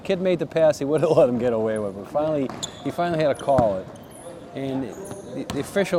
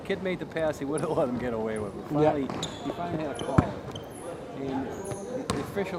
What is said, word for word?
Kid made the pass, he wouldn't let him get away with it. Finally, yeah. He finally had to call it. And the, the official